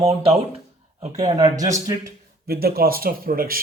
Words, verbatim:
amount out, okay, and adjust it with the cost of production.